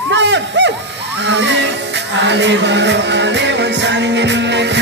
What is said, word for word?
Ali, Ali, Ali, Ali,